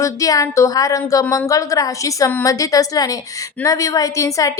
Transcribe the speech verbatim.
वृद्धी आणतो. हा रंग मंगळ ग्रहाशी संबंधित असल्याने नवविवाहितांसाठी